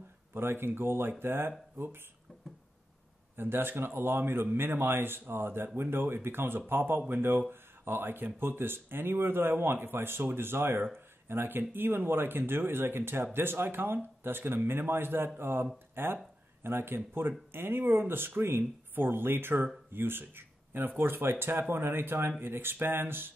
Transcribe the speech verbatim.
but I can go like that. Oops. And that's going to allow me to minimize uh, that window. It becomes a pop-up window. Uh, I can put this anywhere that I want if I so desire. And I can even, what I can do is I can tap this icon. That's going to minimize that um, app. And I can put it anywhere on the screen for later usage. And of course, if I tap on it anytime, it expands